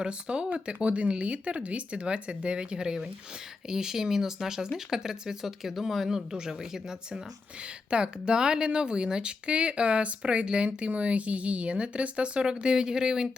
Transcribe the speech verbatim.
використовувати один літр двісті двадцять дев'ять гривень. І ще й мінус наша знижка тридцять відсотків, думаю, ну дуже вигідна ціна. Так, далі новиночки. Спрей для інтимної гігієни триста сорок дев'ять гривень.